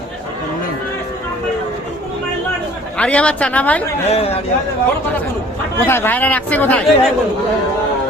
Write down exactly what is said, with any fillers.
Area বাচ্চা না ভাই? কোথায় ভাইরা রাখছে কোথায়?